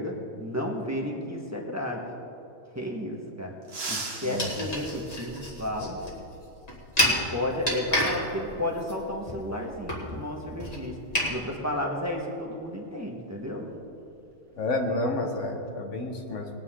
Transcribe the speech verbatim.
não verem que isso é grave. Que isso, cara? Esquece isso aqui, fala. Pode, é, pode assaltar um celularzinho, tomar uma cervejinha. Em outras palavras, é isso que todo mundo entende, entendeu? É, não, mas é, é bem isso mesmo.